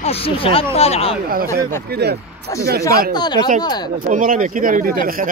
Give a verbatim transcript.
الشمس طالعه كذا الشمس طالعه والمرانيه كذا